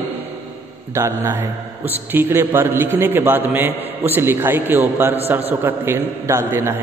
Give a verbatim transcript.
डालना है। उस ठीकरे पर लिखने के बाद में उस लिखाई के ऊपर सरसों का तेल डाल देना है।